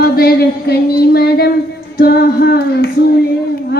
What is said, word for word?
കനിമരം ത്വഹ റസൂലേ